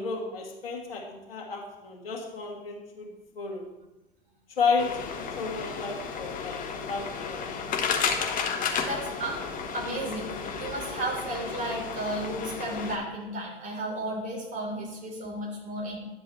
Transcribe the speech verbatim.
room, I spent an entire afternoon just wandering through the forum, trying to picture the impact of my impact. That's uh, amazing. You must have felt like uh, you stepped back in time. I have always found history so much more